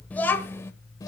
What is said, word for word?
Yes.